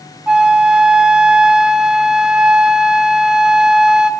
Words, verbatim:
(no speech)